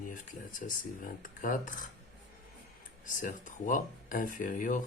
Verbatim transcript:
F ثلاثة سي vingt-quatre, C R trois inférieur